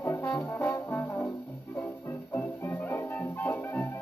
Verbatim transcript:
(no speech)